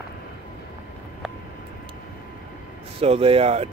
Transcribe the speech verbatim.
So they uh,